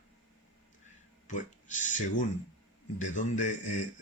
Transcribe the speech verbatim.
Pues según de dónde eh,